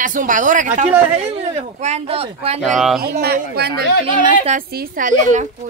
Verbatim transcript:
La zumbadora que está. Cuando, cuando el clima, cuando el clima está así, sale la